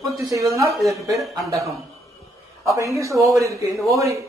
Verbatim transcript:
உற்பத்தி செய்வதனால் இதற்கு பேர் அண்டகம். அப்ப இங்கிலீஷ்ல ஓவரி இருக்கு. இந்த ஓவரி